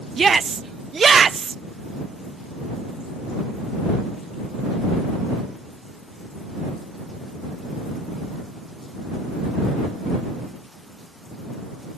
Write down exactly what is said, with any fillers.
Yes! Yes!